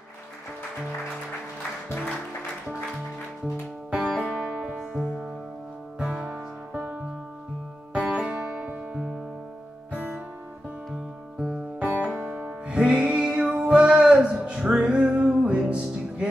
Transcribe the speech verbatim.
He was a true instigator.